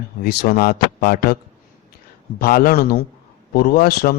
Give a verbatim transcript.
Vishwanath Pathak ભાલણનું પૂર્વાશ્રમ